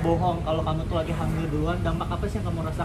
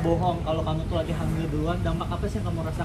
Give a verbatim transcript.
bohong kalau kamu tuh lagi hamil duluan, dampak apa sih yang kamu rasakan?